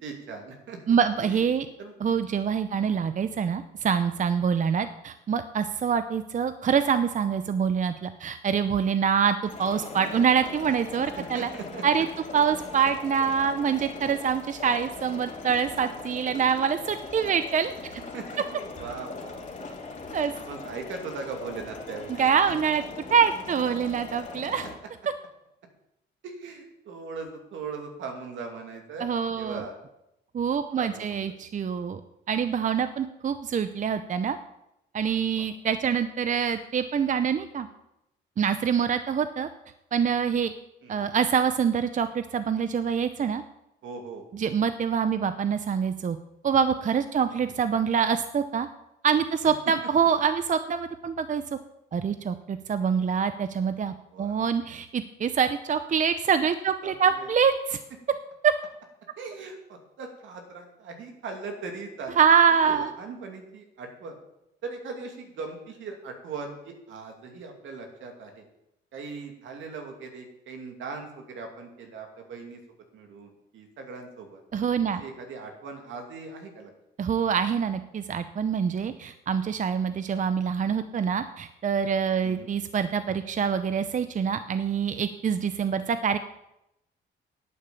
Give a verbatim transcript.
ते छान. मग हे तर हो, जेव्हा हे गाणं लागायचं ना, "सांग सांग भोलानाथ", मग असं वाटायचं खरंच आम्ही सांगायचो भोलेनाथला, "अरे भोलेनाथ, तू पाऊस पाड", उन्हाळ्यातही म्हणायचो बरं का त्याला, "अरे तू पाऊस पाड ना, म्हणजे खरंच आमच्या शाळेसमोर तळ साचील आणि आम्हाला सुट्टी भेटेल." वाह, वाह! असं. मग ऐकत होता का भोलेनाथ त्यावेळेस? काय उन्हाळ्यात कुठे ऐकतो भोलेनाथ आपलं. थोडंसं, थोडंसं थांबून जा म्हणायचं आणि हो. तेव्हा खूप चालू मजा व्हायचं. यायची हो. आणि भावना पण खूप जुळल्या होत्या ना वाह! आणि त्याच्यानंतर अ, ते पण गाणं नाही का, नाच रे मोरा तर होतं, पण अ, हे अ, हं. असावा सुंदर चॉकलेटचा बंगला जेव्हा यायचं ना, हो, हो. जे मग तेव्हा आम्ही बाबांना सांगायचो, "ओ बाबा खरंच चॉकलेटचा बंगला असतो का?" आम्ही तर स्वप्ना हो, आम्ही स्वप्नामध्ये पण बघायचो. अरे चॉकलेटचा बंगला, त्याच्यामध्ये वाह! आपण इतके सारे चॉकलेट, सगळे चॉकलेट चॉकलेट. आपलेच. फक्त खात राहा. काही खाल्लं तरी चालत. ही हां. लहानपणीची आठवण. तर एखादी अशी गमतीशीर आठवण जी आजही आपल्या लक्षात आहे. काही झालेलं वगैरे, की काही डान्स वगैरे आपण केला आपल्या बहिणीसोबत मिळून, की सगळ्यांसोबत. हो ना. अशी एखादी आठवण आजही आहे का लक्षात? हो, आहे ना, नक्कीच. आठवण म्हणजे आमच्या शाळेमध्ये जेव्हा आम्ही लहान होतो ना, तर अ, हं. ती स्पर्धा परीक्षा वगैरे असायची ना आणि एकतीस डिसेंबरचा कार्य